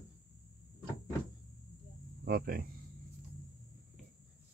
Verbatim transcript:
Okay.